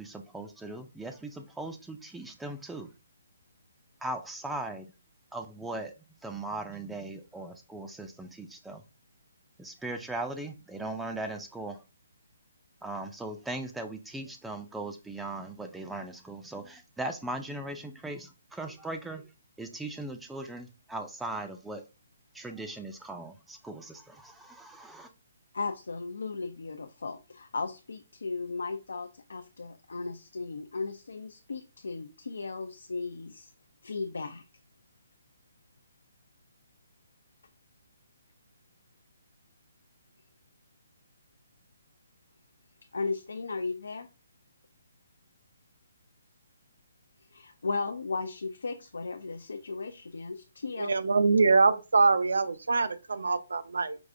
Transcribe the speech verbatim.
we supposed to do? Yes, we supposed to teach them too, outside of what the modern day or school system teach them. The spirituality, they don't learn that in school. Um, so things that we teach them goes beyond what they learn in school. So that's my generation curse breaker, is teaching the children outside of what tradition is called school systems. Absolutely beautiful. I'll speak to my thoughts after Ernestine. Ernestine, speak to T L C's feedback. Ernestine, are you there? Well, while she fixed whatever the situation is, T L C... Yeah, I'm here. I'm sorry. I was trying to come off my mic.